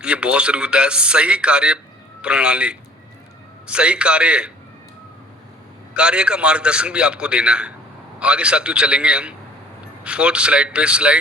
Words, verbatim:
ये बहुत जरूरी होता है। सही कार्य प्रणाली, सही कार्य कार्य का मार्गदर्शन भी आपको देना है। आगे साथियों चलेंगे हम फोर्थ स्लाइड पे। स्लाइड